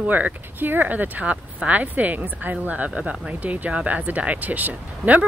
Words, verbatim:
Work. Here are the top five things I love about my day job as a dietitian. Number